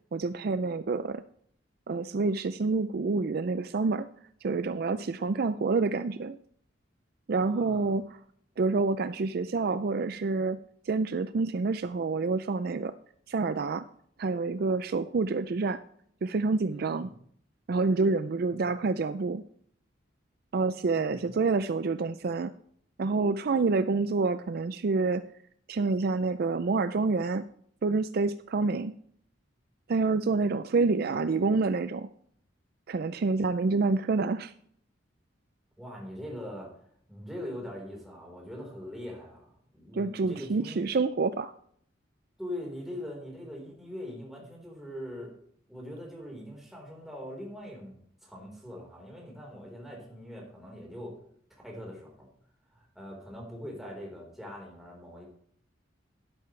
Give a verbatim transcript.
我就配那个，呃，Switch 星露谷物语的那个 Summer，就有一种我要起床干活了的感觉。然后比如说我赶去学校或者是兼职通勤的时候，我就会放那个塞尔达，它有一个守护者之战，就非常紧张，然后你就忍不住加快脚步。然后写写作业的时候就动森，然后创意类工作可能去听一下那个摩尔庄园 Children's Days Coming，但要是做那种推理啊、理工的那种，可能听一下名侦探柯南。哇，你这个你这个有点意思啊，我觉得很厉害啊。就你你主这个题曲听生活法。对你这个你这个音乐已经完全就是，我觉得就是已经上升到另外一种层次了哈。因为你看我现在听音乐，可能也就开车的时候，呃，可能不会在这个家里面儿某一